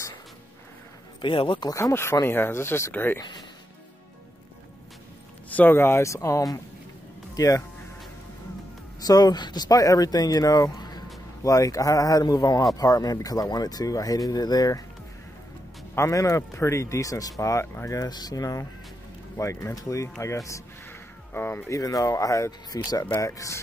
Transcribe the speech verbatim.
But yeah, look, look how much fun he has. It's just great. So guys, um, yeah. So despite everything, you know, like I, I had to move on my apartment because I wanted to. I hated it there. I'm in a pretty decent spot, I guess, you know, like mentally, I guess. Um, even though I had a few setbacks,